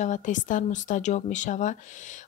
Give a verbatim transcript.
تستر مستجاب می شود